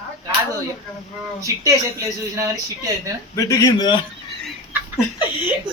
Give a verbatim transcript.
కాదు చిట్టి వేసే ప్లేస్ చూసినా కానీ చిట్టి అయితే బిడ్డ కింద